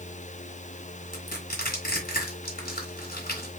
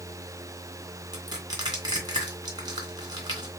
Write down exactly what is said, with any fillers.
(no speech)